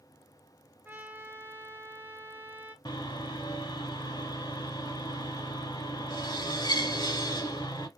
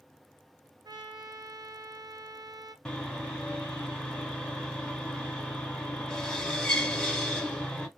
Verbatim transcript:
(no speech)